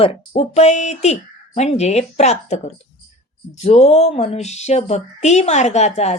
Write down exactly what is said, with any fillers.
उपैती म्हणजे प्राप्त करतो. जो मनुष्य भक्ती मार्गाचा